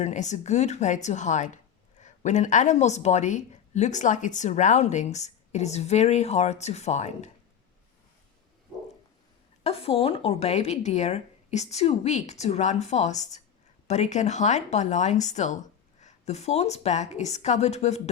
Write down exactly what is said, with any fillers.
is a good way to hide. When an animal's body looks like its surroundings, it is very hard to find. A fawn or baby deer is too weak to run fast, but it can hide by lying still. The fawn's back is covered with